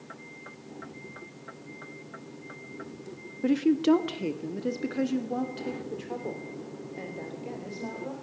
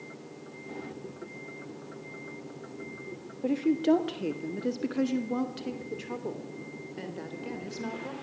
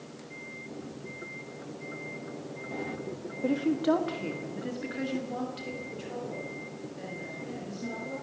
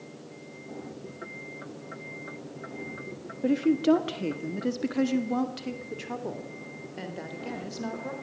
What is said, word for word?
But if you don't hate him, it is because you won't take the trouble. And that, again, is not right.